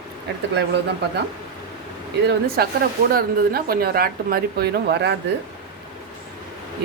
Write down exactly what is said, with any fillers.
எடுத்துக்கலாம். இவ்வளோ தான் பார்த்தா. இதில் வந்து சர்க்கரை கூட இருந்ததுன்னா கொஞ்சம் ராட்டு மாதிரி போயிடும், வராது.